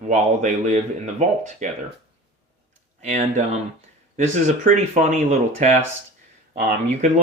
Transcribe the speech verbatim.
while they live in the vault together. And um, this is a pretty funny little test. Um, you can look